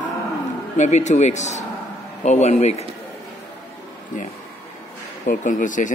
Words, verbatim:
maybe two weeks or one week. Yeah, for conversation.